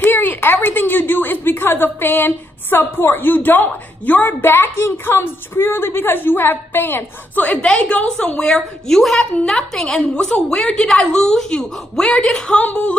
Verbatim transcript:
period. Everything you do is because of fan support. You don't, your backing comes purely because you have fans. So if they go somewhere, you have nothing. And so where did I lose you? Where did Humble